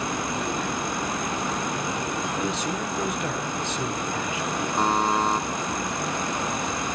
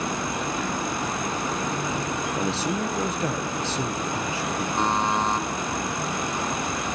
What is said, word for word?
Well, as soon as it goes dark, we'll see what the fire should be.